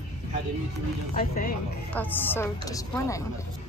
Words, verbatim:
I think. That's so disappointing.